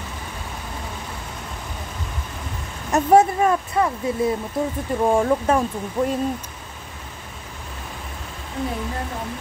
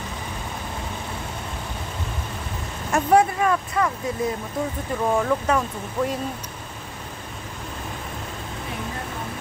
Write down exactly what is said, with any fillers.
avad rap thak vele motor chu turo lockdown chung po in